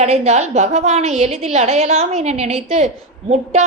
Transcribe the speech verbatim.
அடைந்தால் பகவானை எளிதில் அடையலாம் என நினைத்து முட்டா